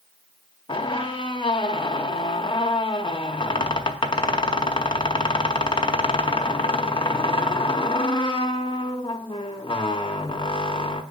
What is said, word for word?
(no speech)